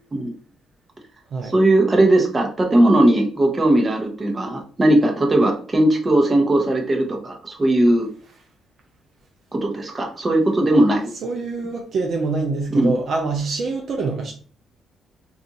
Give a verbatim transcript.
うん、はい。そういうあれですか、建物にご興味があるっていうのは、何か例えば建築を専攻されてるとか、そういうことですか？そういうことでもない。そういうわけでもないんですうん。けど、あ、まあ写真を撮るのが